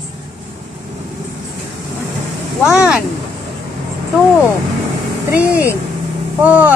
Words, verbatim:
One, two, three, four.